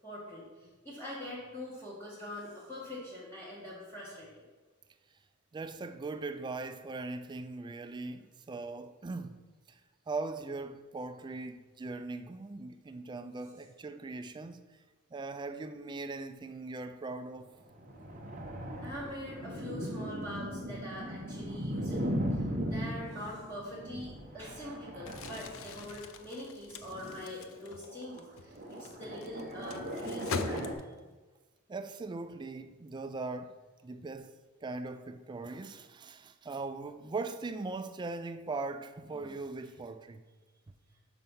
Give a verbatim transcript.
portrait. If I get too focused on perfection, I end up frustrated. That's a good advice for anything, really. So, how's your pottery journey going in terms of actual creations? Uh, have you made anything you're proud of? I have made a few small bowls that are actually usable. They are not perfectly uh, symmetrical, but they hold many keys or my loose changes. It's the little uh, victories that matter. Absolutely, those are the best kind of victories. Uh, wh- what's the most challenging part for you with pottery?